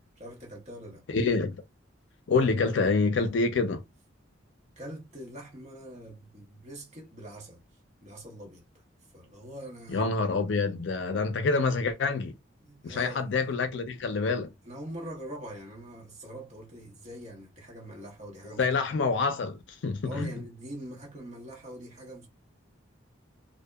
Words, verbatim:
مش عارف انت اكلتها ولا لا. ايه؟ قول لي كلت ايه، كلت ايه كده؟ كلت لحمه بريسكت بالعسل، بالعسل الابيض. فاللي هو يا انا نهار ابيض، ده, ده انت كده مزاجنجي. مش اي اه حد ياكل الاكله دي، خلي بالك. انا اول مره اجربها يعني، انا استغربت قلت إيه ازاي يعني، دي حاجه مملحه ودي حاجه زي مسكره. لحمه وعسل. اه يعني دي اكله مملحه ودي حاجه مسكره.